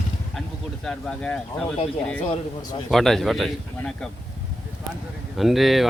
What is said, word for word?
அன்பு கூடு சார்பாக வணக்கம். நன்றி.